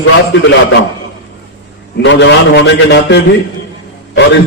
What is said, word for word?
विश्वास भी दिलाता हूं, नौजवान होने के नाते भी और इस